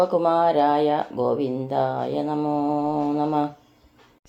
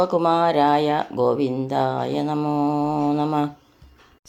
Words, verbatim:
കുമാരായ ഗോവിന്ദായ നമോ നമഃ.